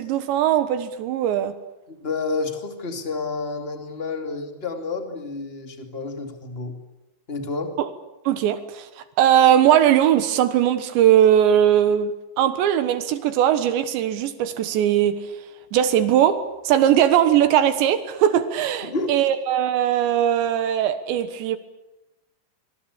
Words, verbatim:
dauphin ou pas du tout? euh Bah, je trouve que c'est un animal hyper noble et je sais pas, je le trouve beau. Et toi? Oh, ok. Euh, moi, le lion, c'est simplement parce que euh, un peu le même style que toi, je dirais que c'est juste parce que c'est déjà c'est beau, ça me donne gavé envie de le caresser et euh, et puis